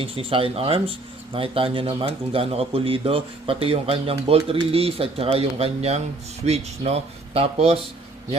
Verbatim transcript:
ni Sion Arms. Nakita nyo naman kung gaano kapulido, pati yung kanyang bolt release at saka yung kanyang switch, no? Tapos